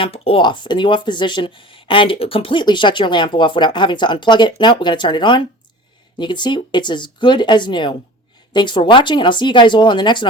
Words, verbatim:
lamp off in the off position and completely shut your lamp off without having to unplug it. Now we're going to turn it on. And you can see it's as good as new. Thanks for watching, and I'll see you guys all in the next one.